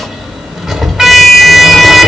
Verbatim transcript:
(no speech)